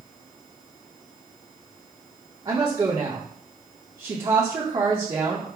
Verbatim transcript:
I must go now. She tossed her cards down